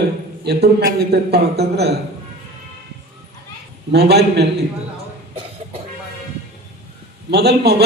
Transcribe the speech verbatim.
ಎದ್ರ ಮ್ಯಾಲ ನಿಂತೈತಪ್ಪ ಅಂತಂದ್ರ ಮೊಬೈಲ್ ಮೇಲೆ ನಿಂತ ಮೊದಲ್ ಮೊಬೈಲ್